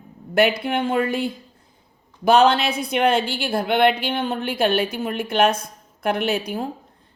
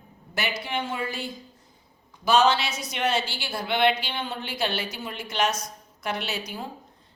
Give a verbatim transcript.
बैठ के मैं मुरली, बाबा ने ऐसी सेवा दे दी कि घर पे बैठ के मैं मुरली कर लेती, मुरली क्लास कर लेती हूँ।